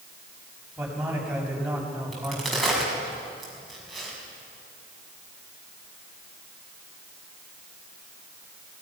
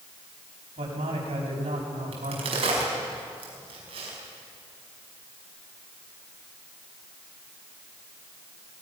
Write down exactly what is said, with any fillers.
But Monica did not know Arthur.